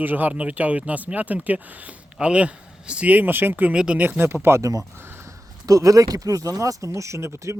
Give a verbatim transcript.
дуже гарно витягують нас м'ятинки, але з цією машинкою ми до них не попадемо. Тут великий плюс для нас, тому що не потрібно